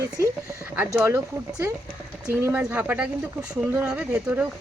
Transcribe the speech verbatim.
দিয়েছি আর জলও ফুটছে। চিংড়ি মাছ ভাপাটা কিন্তু খুব সুন্দর হবে, ভেতরেও